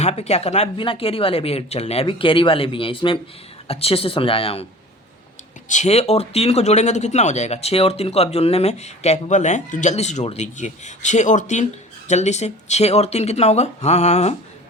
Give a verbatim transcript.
यहाँ पे क्या करना है, बिना कैरी वाले भी ऐड चलने हैं, अभी कैरी वाले भी हैं, इसमें अच्छे से समझाया हूँ। छः और तीन को जोड़ेंगे तो कितना हो जाएगा, छः और तीन को आप जोड़ने में कैपेबल हैं तो जल्दी से जोड़ दीजिए। छः और तीन जल्दी से, छः और तीन कितना होगा, हाँ हाँ हाँ